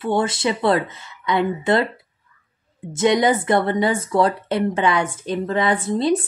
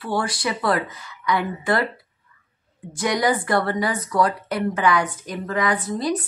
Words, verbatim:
poor shepherd, and that jealous governors got embarrassed. Embarrassed means